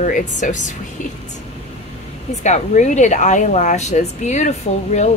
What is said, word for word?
It's so sweet. He's got rooted eyelashes, beautiful real